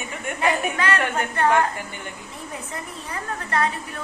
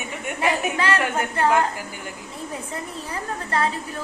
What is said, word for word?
तो देखा, नहीं, मैं बता, बात करने लगी। नहीं वैसा नहीं है, मैं बता रही हूँ